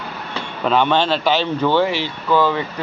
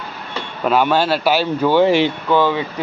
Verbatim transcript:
પણ આમાં એને ટાઈમ જોવે એક વ્યક્તિ